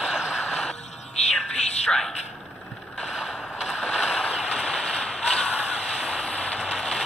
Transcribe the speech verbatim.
E M P strike.